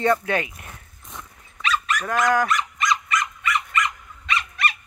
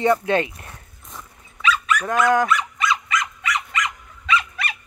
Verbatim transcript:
update. Ta-da!